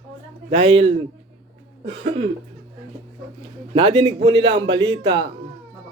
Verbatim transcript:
Dahil nadinig po nila ang balita